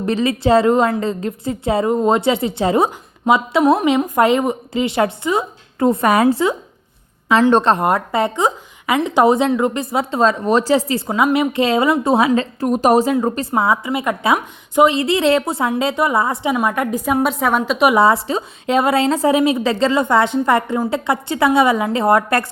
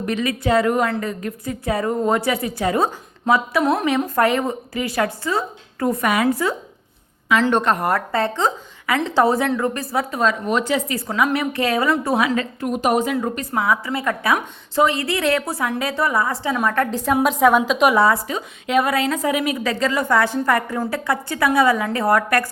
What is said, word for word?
Bill ఇచ్చారు and gifts ఇచ్చారు, vouchers ఇచ్చారు. మొత్తము మేము five three shirts, two ఫ్యాంట్స్ and ఒక hot pack and thousand rupees worth vouchers తీసుకున్నాం. మేము కేవలం two hundred two thousand rupees మాత్రమే కట్టాం. సో ఇది రేపు సండేతో లాస్ట్ అనమాట, డిసెంబర్ సెవెంత్తో లాస్ట్. ఎవరైనా సరే మీకు దగ్గరలో ఫ్యాషన్ ఫ్యాక్టరీ ఉంటే ఖచ్చితంగా వెళ్ళండి. Hot packs